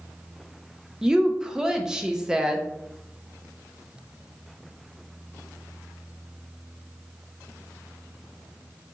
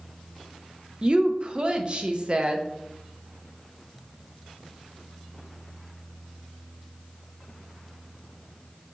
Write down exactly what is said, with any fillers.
"You could," she said.